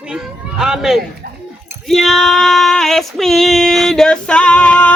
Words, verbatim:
Amen. Viens, Esprit de Saint.